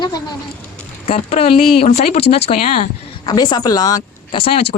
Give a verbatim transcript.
கற்பூரவள்ளி உனக்கு சளி பிடிச்சிருந்தா வச்சுக்கோயேன், அப்படியே சாப்பிட்லாம். கஷாயம் வச்சு